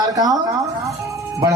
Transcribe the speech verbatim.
का